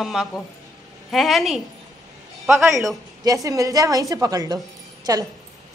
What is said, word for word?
अम्मा को है है नहीं, पकड़ लो, जैसे मिल जाए वहीं से पकड़ लो। चलो